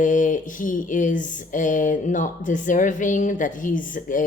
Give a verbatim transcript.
Uh, he is uh, not deserving, that he's uh,